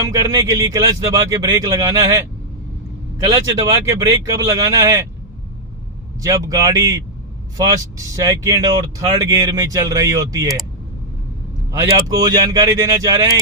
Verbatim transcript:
काम करने के लिए क्लच दबा के ब्रेक लगाना है। क्लच दबा के ब्रेक कब लगाना है? जब गाड़ी फर्स्ट, सेकंड और थर्ड गियर में चल रही होती है। आज आपको वो जानकारी देना चाह रहे हैं।